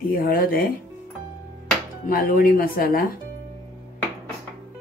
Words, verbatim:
ही हळद आहे, मालवणी मसाला,